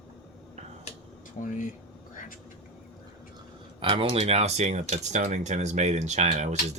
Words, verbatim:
twenty. I'm only now seeing that that Stonington is made in China, which is